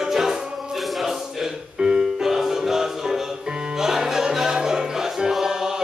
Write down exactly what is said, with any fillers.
Just disgusted.